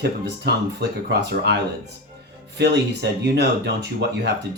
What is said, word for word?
tip of his tongue flick across her eyelids. "Philly," he said, "you know, don't you, what you have to